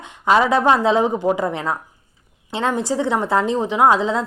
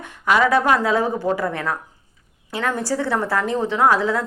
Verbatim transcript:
அரை டப்பா அந்த அளவுக்கு போட்டுற வேணாம். ஏன்னா மிச்சத்துக்கு நம்ம தண்ணி ஊற்றணும், அதில் தான்